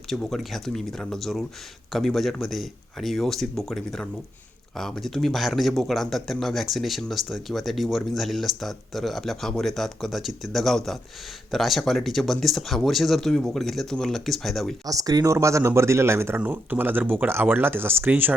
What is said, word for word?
चे बोकड घ्या तुम्ही मित्रांनो जरूर, कमी बजेटमध्ये आणि व्यवस्थित बोकड आहे मित्रांनो. म्हणजे तुम्ही बाहेरनं जे बोकड आणतात त्यांना वॅक्सिनेशन नसतं किंवा ते डिवॉर्मिंग झालेले नसतात, तर आपल्या फार्मवर येतात, कदाचित ते दगावतात. तर अशा क्वालिटीचे बंदिस्त फार्मवरचे जर तुम्ही बोकड घेतले तुम्हाला नक्कीच फायदा होईल. हा स्क्रीनवर माझा नंबर दिलेला आहे मित्रांनो. तुम्हाला जर बोकड आवडला त्याचा स्क्रीनशॉट